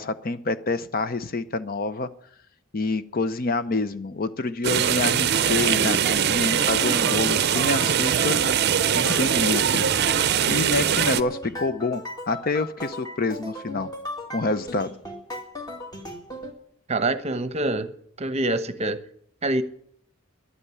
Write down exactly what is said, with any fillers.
passatempo é testar receita nova e cozinhar mesmo. Outro dia eu me arrisquei na cozinha, fazer um bolo sem açúcar e sem glúten. E esse negócio ficou bom. Até eu fiquei surpreso no final com o resultado. Caraca, eu nunca, nunca vi essa, cara. Cara, e